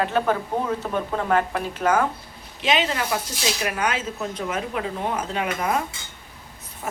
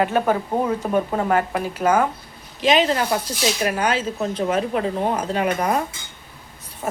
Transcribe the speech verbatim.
கடலைப்பருப்பு உளுத்தம்பருப்பு நம்ம ஆட் பண்ணிக்கலாம். ஏன் இதை நான் ஃபஸ்ட்டு சேர்க்குறேன்னா இது கொஞ்சம் வறுபடணும், அதனால தான்